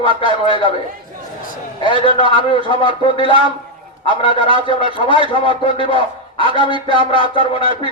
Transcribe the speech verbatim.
কায়েম হয়ে যাবে। এই জন্য আমিও সমর্থন দিলাম, আমরা যারা আছি আমরা সবাই সমর্থন দিব। আগামীতে আমরা চরমনায়